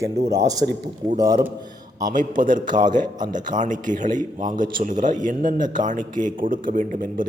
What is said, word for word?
என்று ஒரு ஆசரிப்பு கூடாரம் அமைப்பதற்காக அந்த காணிக்கைகளை வாங்கச் சொல்கிறார். என்னென்ன காணிக்கையை கொடுக்க வேண்டும் என்பதை